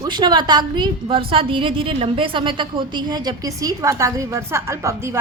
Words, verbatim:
उष्ण वातावरीय वर्षा धीरे धीरे लंबे समय तक होती है, जबकि शीत वातावरीय वर्षा अल्प अवधि